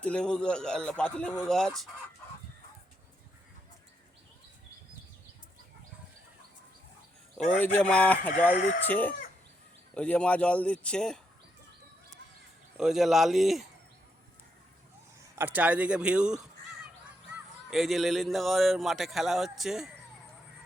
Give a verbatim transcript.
পাতিলেবু পাতিলেবু গাছ, ওই যে মা জল দিচ্ছে, ওই যে মা জল দিচ্ছে, ওই যে লালি, আর চারিদিকে ভিউ। এই যে লেলিনগরের মাঠে খেলা হচ্ছে।